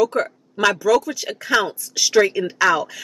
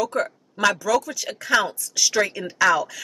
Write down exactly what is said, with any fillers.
broker, my brokerage accounts straightened out.